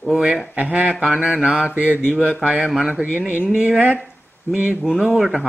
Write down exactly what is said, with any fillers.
ඔය ඇහැ කන නාසය දිව කය මනස කියන ඉන්නේ වත් මේ ගුණ වලට